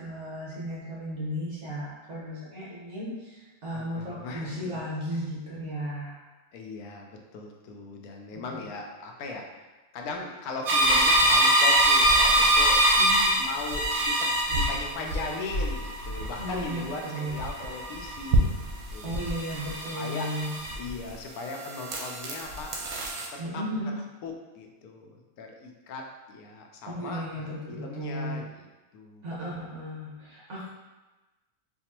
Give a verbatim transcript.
eee, sinetron Indonesia kalau misalnya ingin, eee, Heeh. memproduksi lagi gitu ya. Iya betul tuh dan memang Mhm. ya apa ya, kadang kalau filmnya terlalu populer itu Mhm. mau diper dipanjang-panjangin gitu bahkan Iya dibuat betul. serial televisi gitu. Oh iya iya Supaya betul. iya supaya penontonnya apa, tetap Mhm. ter-hook gitu, terikat ya Oh iya sama iya betul betul. filmnya gitu. Heeh heeh. Ak